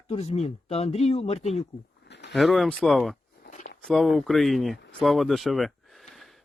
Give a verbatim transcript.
Турзмін та Андрію Мартинюку. Героям слава! Слава Україні! Слава ДШВ!